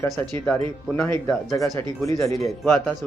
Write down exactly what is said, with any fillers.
विकासाची दारे पुन्हा एकदा जगासाठी खुली झालेली आहेत व आता